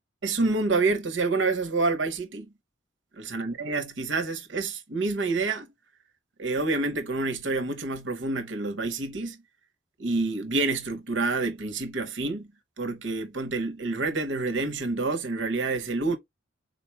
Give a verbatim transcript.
Es un mundo abierto. Si alguna vez has jugado al Vice City, al San Andreas, quizás es, es misma idea, eh, obviamente con una historia mucho más profunda que los Vice Cities y bien estructurada de principio a fin, porque ponte el, el Red Dead Redemption dos en realidad es el uno.